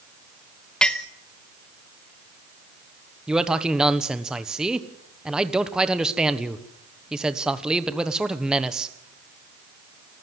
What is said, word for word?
You are talking nonsense, I see, and I don't quite understand you, he said softly, but with a sort of menace.